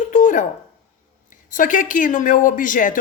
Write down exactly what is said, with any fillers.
estrutura, ó. Só que aqui no meu objeto